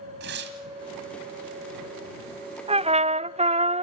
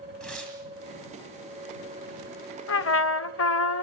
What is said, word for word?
(no speech)